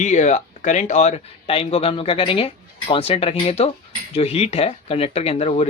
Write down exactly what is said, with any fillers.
current और time को हम लोग क्या करेंगे, कांस्टेंट रखेंगे तो जो हीट है कंडक्टर के अंदर वो